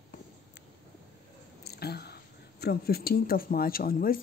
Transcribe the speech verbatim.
From fifteenth of March onwards,